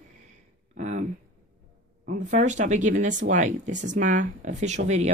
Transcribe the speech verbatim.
Um, on the first, I'll be giving this away. This is my official video.